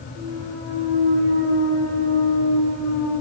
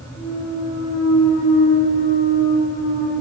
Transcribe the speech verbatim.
(no speech)